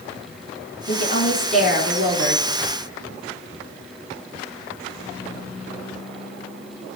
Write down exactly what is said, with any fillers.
We can only stare, bewildered.